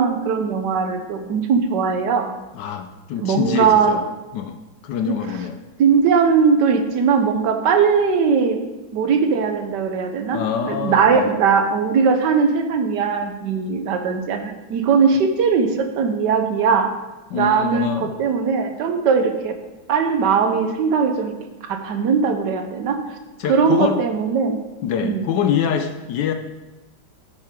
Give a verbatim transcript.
그런 영화를 또 엄청 좋아해요. 아, 좀 진지해지죠. 뭔가 어, 그런 영화 보면. 진지함도 있지만 뭔가 빨리 몰입이 돼야 된다 그래야 되나? 나의, 아, 나, 우리가 사는 세상 이야기라든지 아니면 이거는 실제로 있었던 이야기야 라는 것 음, 때문에 좀 더 이렇게 빨리 마음이 생각이 좀 이렇게 아, 닿는다 그래야 되나? 제가 그런 것 그건, 때문에 네, 음, 그건 이해하, 이해